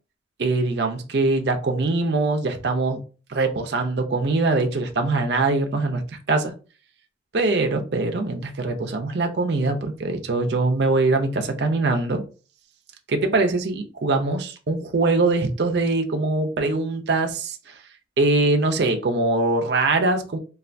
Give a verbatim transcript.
Eh, digamos que ya comimos, ya estamos reposando comida, de hecho ya estamos a nada de irnos a nuestras casas, pero, pero, mientras que reposamos la comida, porque de hecho yo me voy a ir a mi casa caminando, ¿qué te parece si jugamos un juego de estos de como preguntas, eh, no sé, como raras, como